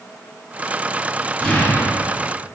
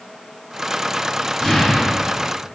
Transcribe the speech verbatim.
(no speech)